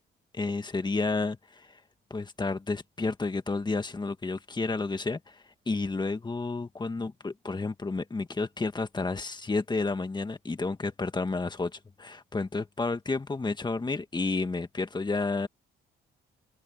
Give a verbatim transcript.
eh, sería pues estar despierto y que todo el día haciendo lo que yo quiera, lo que sea. Y luego cuando, por por ejemplo, me, me quedo despierto hasta las siete de la mañana y tengo que despertarme a las ocho. Pues entonces paro el tiempo, me echo a dormir y me despierto ya